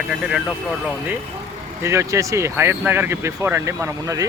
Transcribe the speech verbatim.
అండి రెండో ఫ్లోర్లో ఉంది. ఇది వచ్చేసి హయత్ నగర్కి బిఫోర్ అండి మనం ఉన్నది.